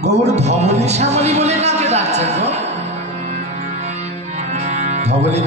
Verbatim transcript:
গৌর ধবলী শ্যামলী বলে কাকে ডাকছেন গো? ধবলী